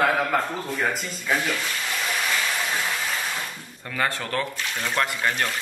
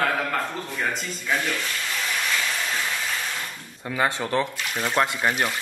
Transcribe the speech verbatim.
来，咱们把猪头给它清洗干净。咱们拿小刀给它刮洗干净。